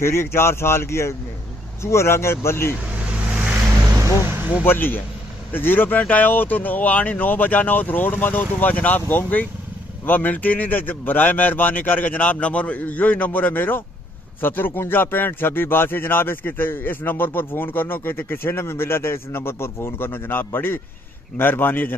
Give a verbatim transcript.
फिर एक चार साल की चूहे रंग है बल्ली, मुँह बल्ली है। तो जीरो पॉइंट आया हो तो वो आनी नौ बजाना हो तो रोड मत हो तो वह जनाब घूम गई, वह मिलती नहीं। तो बराए मेहरबानी करके जनाब नंबर यो ही नंबर है मेरो सत्तर कुंजा पैंठ छब्बीस बासी जनाब, इसकी इस नंबर पर फोन करना, किसी ने भी मिला तो इस नंबर पर फोन करना जनाब, बड़ी मेहरबानी है।